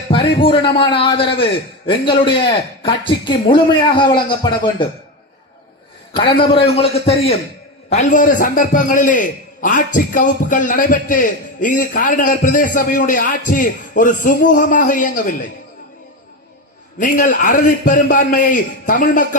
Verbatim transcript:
பரிபூரணமான ஆதரவு எங்களுடைய கட்சிக்கு முழுமையாக வழங்கப்பட வேண்டும். கடந்த முறை உங்களுக்கு தெரியும், பல்வேறு சந்தர்ப்பங்களிலே ஆட்சி கவுப்புகள் நடைபெற்று இங்கு காரைநகர் பிரதேச சபையினுடைய ஆட்சி ஒரு சுமூகமாக இயங்கவில்லை. நீங்கள் அறுதி பெரும்பான்மையை தமிழ் மக்கள்